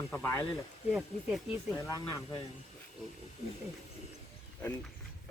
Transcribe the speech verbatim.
สบายเลยแหละเดี๋ยวพิเศษพิเศษใส่ล้างน้ำใส่อัน